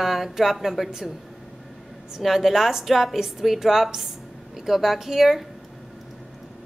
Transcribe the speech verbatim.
uh, drop number two. So now the last drop is three drops. We go back here.